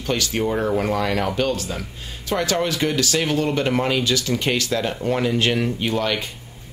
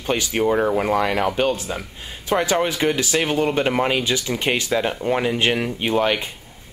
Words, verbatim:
place the order when Lionel builds them. That's why it's always good to save a little bit of money just in case that one engine you like